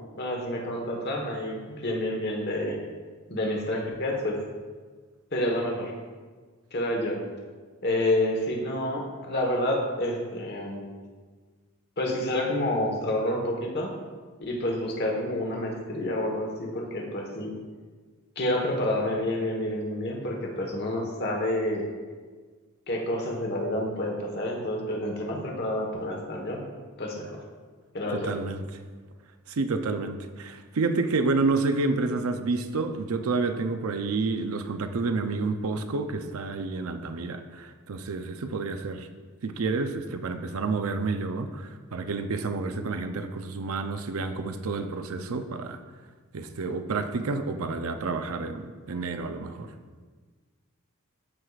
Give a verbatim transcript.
Mas me conta otra, ahí bien, bien, bien de, de mis prácticas, pues sería lo mejor, creo yo. Eh, si no, la verdad, este, pues quisiera como trabajar un poquito y pues buscar como una maestría o algo así, porque pues sí, quiero prepararme bien, bien, bien, bien, bien, porque pues uno no sabe qué cosas de la vida me puede pasar, entonces pues entre más preparada pueda estar yo, pues mejor, creo yo. Totalmente. Sí, totalmente. Fíjate que, bueno, no sé qué empresas has visto. Yo todavía tengo por ahí los contactos de mi amigo en Posco, que está ahí en Altamira. Entonces, eso podría ser, si quieres, este, para empezar a moverme yo, ¿no? Para que él empiece a moverse con la gente de recursos humanos y vean cómo es todo el proceso para, este, o prácticas o para ya trabajar en enero a lo mejor.